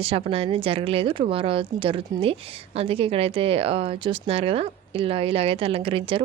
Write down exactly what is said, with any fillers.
ప్రతిష్టాపన అనేది జరగలేదు, టుమారో జరుగుతుంది. అందుకే ఇక్కడైతే చూస్తున్నారు కదా, ఇలా ఇలాగైతే అలంకరించారు.